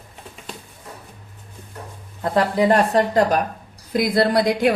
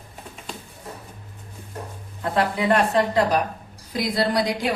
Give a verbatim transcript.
आता आपल्याला असा डबा फ्रीजर मध्ये ठेवा.